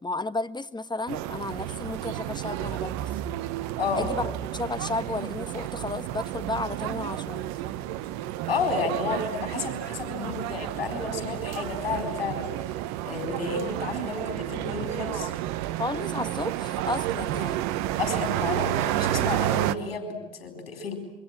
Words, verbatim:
ما هو أنا بالبس مثلًا أنا عن نفسي ممكن أشغّل شعبي وأنا بالبس، آجي آه. بعد ما أشغّل شعبي وألاقيني فُقت خلاص بادخل بقى على تامر عاشور. آه، يعني هو بيبقى حسب حسب الmood بتاعِك بقى، أنا باوصّلِك بحاجة فعلًا، فعلًا مضايقاني أنتِ عارفة إن أنا ممكن تقفلي دماغِك خالص. خالص على الصبح أصلًا. أصلًا مش هاسمع الأغاني اللي هي بت بتقفلي.